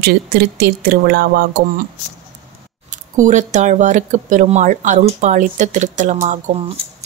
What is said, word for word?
திருத்தேர் திருவிழாவாகும். கூரத்தாழ்வாருக்கு Perumal Arul Palitha திருத்தலமாகும்.